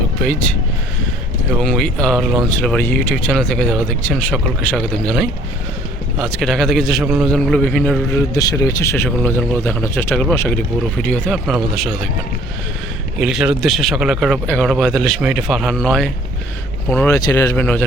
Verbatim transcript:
Page এবং we are launch lover YouTube channel থেকে যারা দেখছেন সকলকে স্বাগতম জানাই। আজকে ঢাকা থেকে যে সকল নৌযানগুলো বিভিন্ন রুটের উদ্দেশ্যে রয়েছে সেই সকল নৌযানগুলো দেখানোর চেষ্টা করবো। আশা করি পুরো ভিডিওতে আপনারা আমাদের সাথে দেখবেন। ইলিশের উদ্দেশ্যে সকাল এগারোটা এগারোটা পঁয়তাল্লিশ মিনিটে ফারহান নয় পুনরায় ছেড়ে আসবে নৌযান